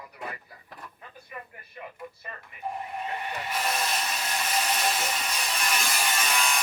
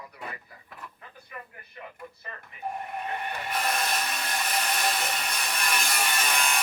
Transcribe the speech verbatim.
on the right flank. Not the strongest shot, but certainly.